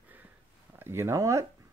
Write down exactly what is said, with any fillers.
You know what?